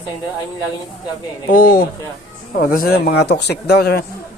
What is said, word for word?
I mean, lagi niya sasabi eh. Oo. Oh, kasi mga toxic daw. Sabi,